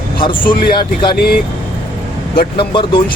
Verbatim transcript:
हर्सुल या ठिकाणी गट नंबर दोनशे